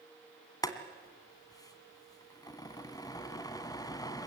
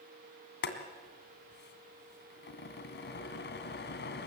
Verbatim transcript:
(no speech)